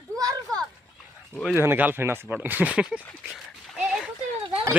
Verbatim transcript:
ওই যেখানে গার্লফ্রেন্ড আছে পড়ো